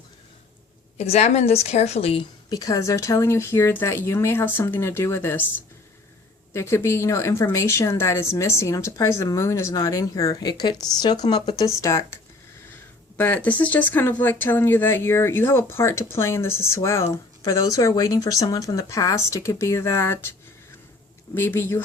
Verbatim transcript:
Examine this carefully, because they're telling you here that you may have something to do with this. There could be, you know, information that is missing. I'm surprised the moon is not in here. It could still come up with this deck. But this is just kind of like telling you that you're you have a part to play in this as well. For those who are waiting for someone from the past, it could be that maybe you